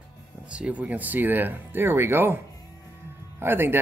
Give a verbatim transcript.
Let's see if we can see that. There we go. I think that